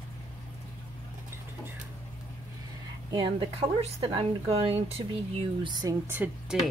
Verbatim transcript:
And the colors that I'm going to be using today